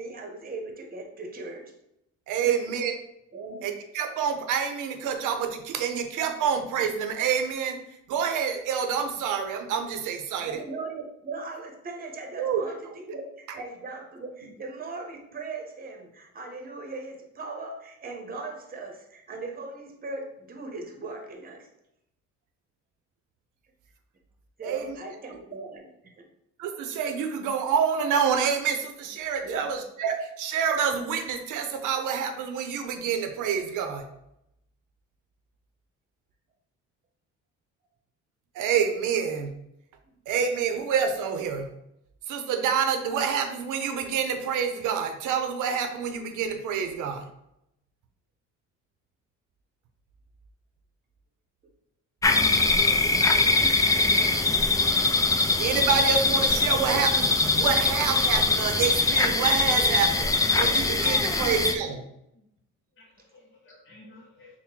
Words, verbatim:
I was able to get to church. Amen. And you kept on, I ain't mean to cut you off, but you, and you kept on praising him. Amen. Go ahead, Elder. I'm sorry. I'm, I'm just excited. No, no, I was finished. I just wanted to get and down to it. The more we praise him, hallelujah, his power engulfs us, and the Holy Spirit do his work in us. Amen. Sister Shay, you could go on and on. Amen. Sister Sherry, tell us, share with us, witness, testify what happens when you begin to praise God. Amen. Amen. Who else on here? Sister Donna, what happens when you begin to praise God? Tell us what happened when you begin to praise God. Anybody else want to share what happened? What have happened? Or experience what has happened when you begin to praise God?